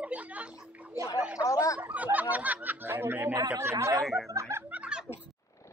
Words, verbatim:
Em em chụp em cái